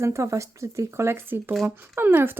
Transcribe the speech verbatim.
prezentować tutaj tej kolekcji, bo ona już